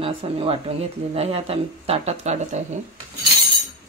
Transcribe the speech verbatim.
असं मी वाटून घेतलेलं आहे. आता मी ताटात काढत आहे.